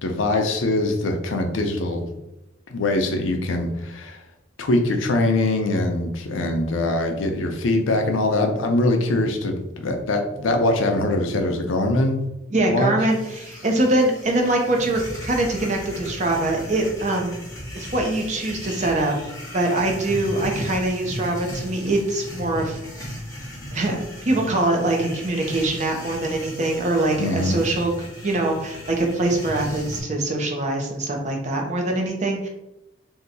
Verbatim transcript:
devices, the kind of digital ways that you can tweak your training and and uh, get your feedback and all that. I'm really curious to that that, that watch I haven't heard of. Is it was a Garmin? Yeah, watch? Garmin. And so then and then like what you were kind of to connect it to Strava, it um, it's what you choose to set up. But I do I kind of use Strava. To me, it's more of people call it like a communication app more than anything, or like a social, you know, like a place for athletes to socialize and stuff like that more than anything.